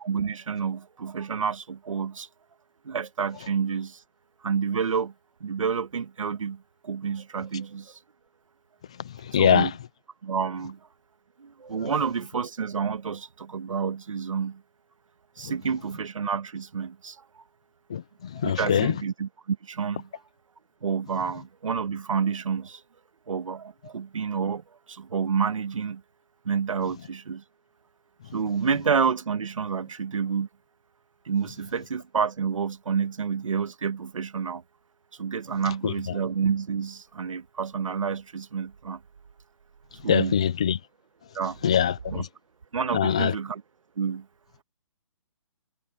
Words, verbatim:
combination of professional support, lifestyle changes, and develop developing healthy coping strategies. So, Yeah. um, one of the first things I want us to talk about is um seeking professional treatment, which I Okay. think is the condition of um, one of the foundations of uh, coping or so- of managing mental health issues. So, mental health conditions are treatable. The most effective part involves connecting with a healthcare professional to get an accurate Yeah. diagnosis and a personalized treatment plan. So, Definitely. yeah, Yeah. one of the things Um, we can do